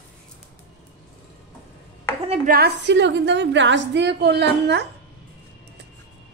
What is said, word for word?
এখানে ব্রাশ ছিল কিন্তু আমি ব্রাশ দিয়ে করলাম না,